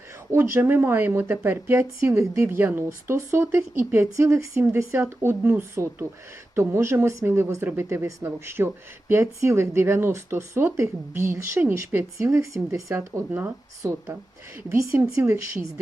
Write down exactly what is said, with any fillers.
Отже, ми маємо тепер п'ять цілих дев'яносто сотих і п'ять цілих сімдесят одну соту. То можемо сміливо зробити висновок, що п'ять цілих дев'яносто сотих більше, ніж п'ять цілих сімдесят одна сота. вісім цілих шість